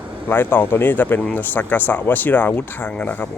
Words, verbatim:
ลายต่อตัวนี้จะเป็นสักกะสะวชิราวุธทางนะครับ